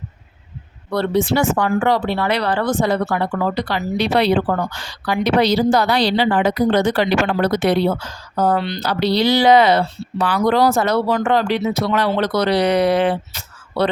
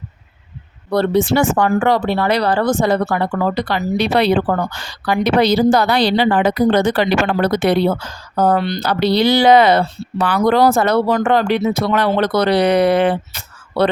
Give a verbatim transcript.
ஒரு பிஸ்னஸ் பண்ணுறோம் அப்படின்னாலே வரவு செலவு கணக்கு நோட்டு கண்டிப்பாக இருக்கணும். கண்டிப்பாக இருந்தால் தான் என்ன நடக்குங்கிறது கண்டிப்பாக நம்மளுக்கு தெரியும். அப்படி இல்லை, வாங்குகிறோம் செலவு பண்ணுறோம் அப்படின்னு வச்சுக்கோங்களேன், உங்களுக்கு ஒரு